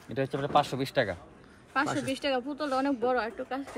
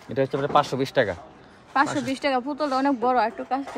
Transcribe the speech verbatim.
এটা হচ্ছে পাঁচশো বিশ টাকা। পাঁচশো বিশ টাকা পুতুলটা অনেক বড়, একটু কাছ